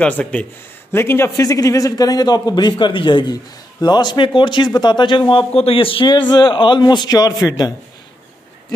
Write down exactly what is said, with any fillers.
कर सकते, लेकिन जब फिजिकली विजिट करेंगे तो आपको ब्रीफ कर दी जाएगी। लास्ट में एक और चीज़ बताता चलूँ आपको, तो ये स्टेयर्स ऑलमोस्ट चार फीट हैं।